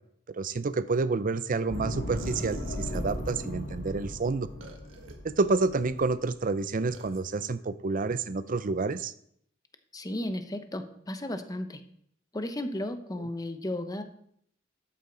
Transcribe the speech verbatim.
pero siento que puede volverse algo más superficial si se adapta sin entender el fondo. ¿Esto pasa también con otras tradiciones cuando se hacen populares en otros lugares? Sí, en efecto, pasa bastante. Por ejemplo, con el yoga.